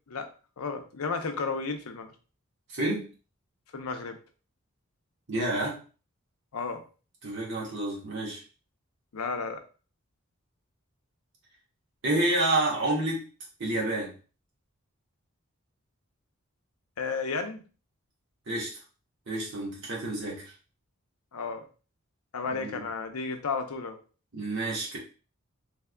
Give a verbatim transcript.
لا غلط، جامعة القرويين في المغرب. فين؟ في المغرب. ياه. اه. كنت في جامعة الأزهر، ماشي. لا لا لا. ايه هي عملة اليابان؟ آه ين. قشطة قشطة، انت طلعت مذاكر. اه. عيب عليك، مم. انا دي جبتها على طول اهو. ماشي كده.